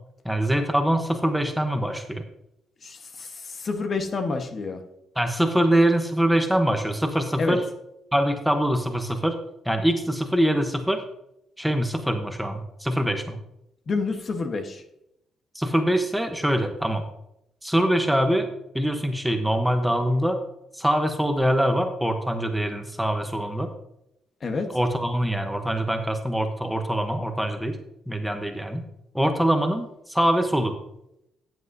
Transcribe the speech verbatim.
Yani Z tablon sıfır nokta beşten mi başlıyor? sıfır nokta beşten başlıyor. Yani sıfır değerin sıfır nokta beşten başlıyor. sıfır sıfır. Evet. Yukarıdaki tablo da sıfır sıfır. Yani X de sıfır, Y de sıfır. Şey mi, sıfır mı şu an? sıfır nokta beş mi? Dümdüz sıfır nokta beş. sıfır nokta beş ise şöyle, tamam. sıfır nokta beş abi biliyorsun ki şey, normal dağılımda sağ ve sol değerler var. Ortanca değerin sağ ve solunda. Evet. Ortalamanın, yani ortancadan kastım orta, ortalama, ortanca değil, medyan değil yani. Ortalamanın sağ ve solu.